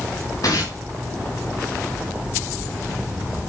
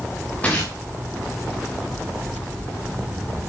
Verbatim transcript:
(no speech)